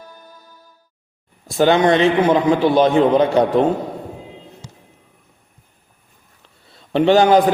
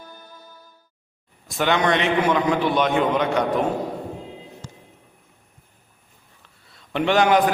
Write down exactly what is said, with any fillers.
അസ്സലാമു അലൈക്കും വറഹ്മത്തുള്ളാഹി വബറകാതുഹു. ഒൻപതാം ക്ലാസ്സിലെ